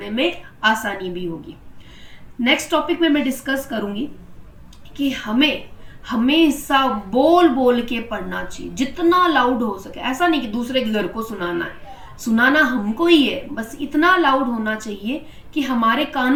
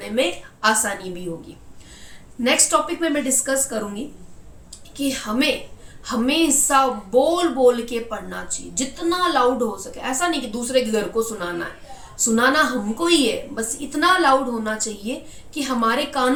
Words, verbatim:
में आसानी भी होगी। नेक्स्ट टॉपिक में मैं डिस्कस करूंगी कि हमें हमेशा बोल बोल के पढ़ना चाहिए, जितना लाउड हो सके। ऐसा नहीं कि दूसरे के घर को सुनाना है, सुनाना हमको ही है, बस इतना लाउड होना चाहिए कि हमारे कान